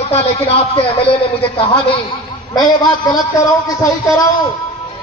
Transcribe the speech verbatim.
लेकिन आपके एमएलए ने मुझे कहा नहीं। मैं ये बात गलत कर रहा हूं कि सही कर रहा हूं?